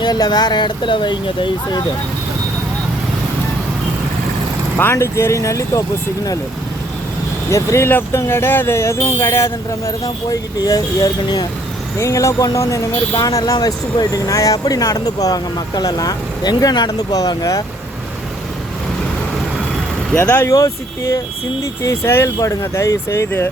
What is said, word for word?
இல்லை வேறு இடத்துல வைங்க தயவு செய்து. பாண்டிச்சேரி நெல்லித்தோப்பு சிக்னலு இது ஃப்ரீ லெஃப்ட்டும் கிடையாது, எதுவும் கிடையாதுன்ற மாதிரி தான் போய்கிட்டு ஏ ஏற்கனவே நீங்களும் கொண்டு வந்து இந்தமாரி பேனர்லாம் வச்சுட்டு போயிட்டீங்க. நான் எப்படி நடந்து போவாங்க மக்களெல்லாம்? எங்கே நடந்து போவாங்க? எதா யோசித்து சிந்தித்து செயல்படுங்க தயவு செய்து.